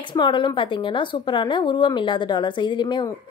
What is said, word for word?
Next மாடலும் பார்த்தீங்கன்னா சூப்பரான உருவம் இல்லாத டாலர்ஸ். இதுலையுமே